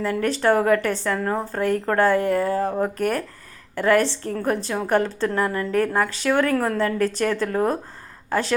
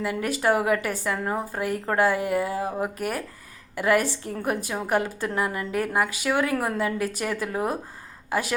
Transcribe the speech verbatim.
అండి స్టవ్ కట్టేసాను. ఫ్రై కూడా ఓకే. రైస్కి ఇంకొంచెం కలుపుతున్నానండి. నాకు షివరింగ్ ఉందండి చేతులు. ఆ